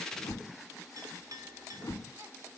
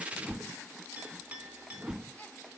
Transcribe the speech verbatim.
(no speech)